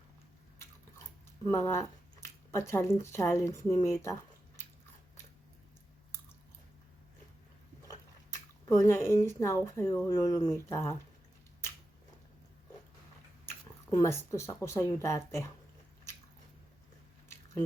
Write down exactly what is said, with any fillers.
mga pa-challenge-challenge ni Mita. Po, naiinis na ako sa'yo, Lolo Mita, ha? Kumastos ako sa'yo dati.